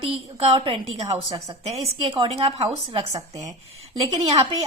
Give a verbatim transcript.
T का और twenty का हाउस रख सकते हैं। इसके अकॉर्डिंग आप हाउस रख सकते हैं। लेकिन यहाँ पे